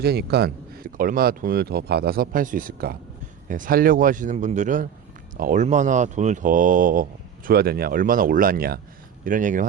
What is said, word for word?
소재니까 얼마나 돈을 더 받아서 팔 수 있을까. 살려고 하시는 분들은 얼마나 돈을 더 줘야 되냐, 얼마나 올랐냐, 이런 얘기를